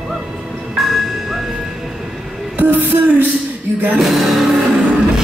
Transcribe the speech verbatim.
But first, you gotta